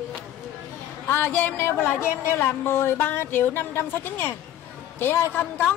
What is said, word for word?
À, da em nêu là da em nêu là mười ba triệu năm trăm sáu mươi chín ngàn. Chị ơi không có